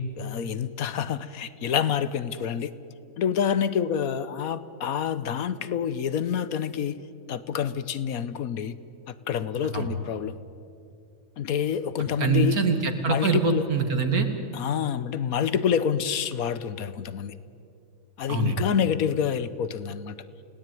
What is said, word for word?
ఆహ్, ఎంత ఎలా మారిపోయింది చూడండి. అంటే ఉదాహరణకి ఒక ఆహ్, ఆ దాంట్లో ఏదన్నా తనకి తప్పు కనిపించింది అనుకోండి, అక్కడ మొదలవుతుంది అవును. ప్రాబ్లమ్. అంటే ఒ అక్కడి కొంతమంది నుంచి అది ఇంకెక్కడికో మల్టిపుల్ ఎళ్ళిపోతుంది కదండీ! ఆ! అంటే మల్టిపుల్ అకౌంట్స్ వాడుతుంటారు కొంతమంది. అది అవునండి. ఇంకా నెగెటివ్‌గా ఎళ్ళిపోతుందనమాట.